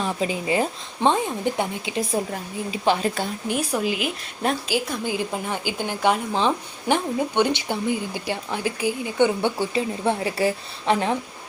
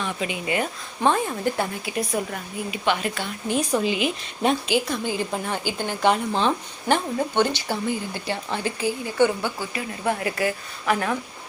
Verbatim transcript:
அப்படின்னு மாயா வந்து தனக்கிட்ட சொல்கிறாங்க. இங்கே பாருக்கா, நீ சொல்லி நான் கேட்காம இருப்பேனா? இத்தனை காலமாக நான் ஒன்றும் புரிஞ்சிக்காமல் இருந்துட்டேன். அதுக்கு எனக்கு ரொம்ப குற்ற உணர்வாக இருக்குது. ஆனால்